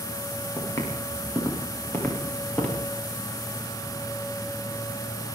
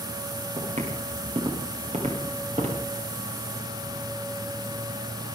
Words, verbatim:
(no speech)